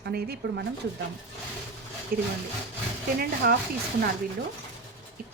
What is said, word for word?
అనేది ఇప్పుడు మనం చూద్దాం. ఇదిగోండి టెన్ అండ్ హాఫ్ తీసుకున్నారు వీళ్ళు.